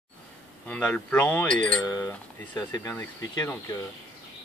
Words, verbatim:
on a le plan et, euh, et c'est assez bien expliqué, donc euh,